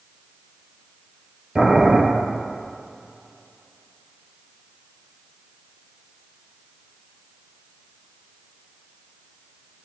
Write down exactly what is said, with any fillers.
(no speech)